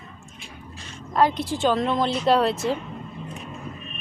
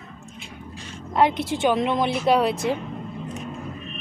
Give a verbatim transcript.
আর কিছু চন্দ্রমল্লিকা হয়েছে।